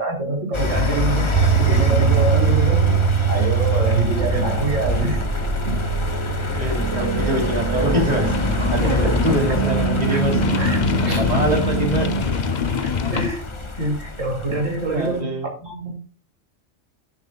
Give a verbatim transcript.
Ada nanti kalau kaget ayo lagi bicarain aku ya. Video jangan tahu gitu. Ada itu yang video mas. Malah pasti mas. Kalau sudah kalau